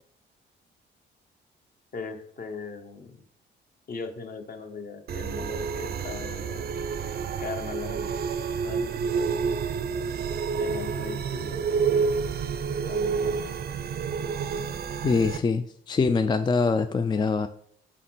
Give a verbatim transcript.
Este, y yo sí no ahorita no sé ya que luego de que estaba quedármela ahí, tranquilo, llegando ahí, ahí, Sí, sí, sí, me encantaba, después miraba.